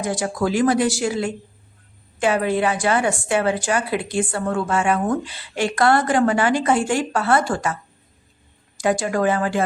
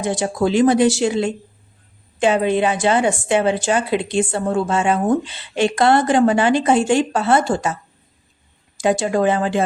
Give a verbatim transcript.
राजाच्या खोलीमध्ये शिरले. त्यावेळी राजा रस्त्यावरच्या खिडकीसमोर उभा राहून एकाग्र मनाने काहीतरी पाहत होता. त्याच्या डोळ्यामध्ये